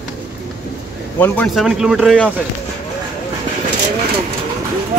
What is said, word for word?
One point seven kilometre है यहाँ से।